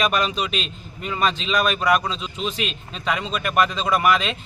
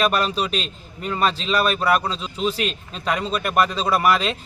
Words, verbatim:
బలంతో మీరు మా జిల్లా వైపు రాకుండా చూసి మేము తరిమి కొట్టే బాధ్యత కూడా మాదే।